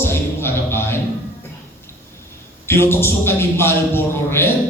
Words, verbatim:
sa inyong harapan. Tinutukso ka ni Marlboro Red